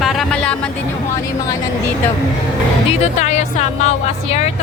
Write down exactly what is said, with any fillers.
para malaman din yung kung ano yung mga nandito. Dito tayo sa Mau Asierto.